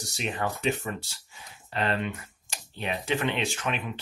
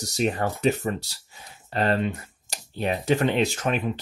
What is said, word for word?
to see how different, um, yeah, different it is trying to